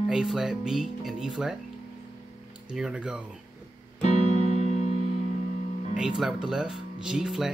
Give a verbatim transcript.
A flat, B, and E flat. Then you're gonna go A flat with the left, G flat,